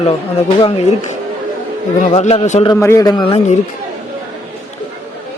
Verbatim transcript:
அந்த குகை அங்கே இருக்குது. இவங்க வரலாறு சொல்கிற மாதிரியே இடங்கள்லாம் இங்கே இருக்குது.